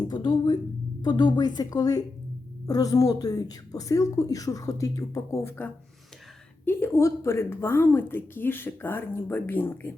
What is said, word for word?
Подобається, коли розмотують посилку і шурхотить упаковка. І от перед вами такі шикарні бабінки.